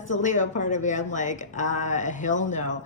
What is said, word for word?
the Leo part of me. I'm like, uh, hell no.